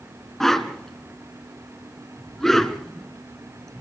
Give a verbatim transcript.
(no speech)